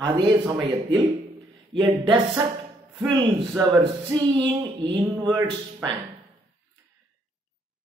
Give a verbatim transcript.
அதே சமயத்தில் a desert fills our seeing inward span.